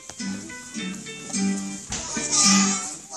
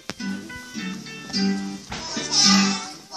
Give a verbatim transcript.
(no speech)